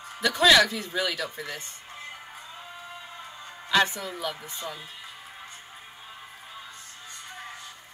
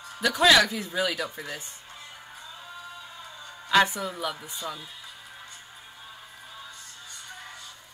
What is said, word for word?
The choreography is really dope for this. I absolutely love this song.